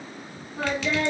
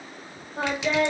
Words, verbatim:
Father